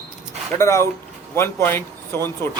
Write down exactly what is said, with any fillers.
Letter out one point Son CT.